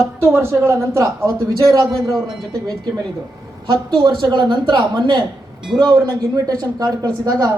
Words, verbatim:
ಹತ್ತು ವರ್ಷಗಳ ನಂತರ ಅವತ್ತು ವಿಜಯ್ ರಾಘವೇಂದ್ರ ಅವರು ನನ್ನ ಜೊತೆಗೆ ವೇದಿಕೆ ಮೇಲೆ ಇದ್ರು. ಹತ್ತು ವರ್ಷಗಳ ನಂತರ ಮೊನ್ನೆ ಗುರು ಅವರು ನಂಗೆ ಇನ್ವಿಟೇಷನ್ ಕಾರ್ಡ್ ಕಳಿಸಿದಾಗ